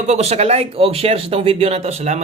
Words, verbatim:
Kung gusto ka like o share sa itong video na to, salamat.